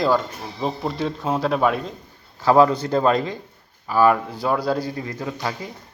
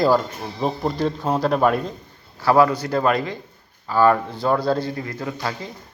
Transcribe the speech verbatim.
আর রোগ প্রতিরোধ ক্ষমতাটা বাড়বে, খাবার রুচিটা বাড়বে। আর জ্বর জারি যদি ভিতরে থাকে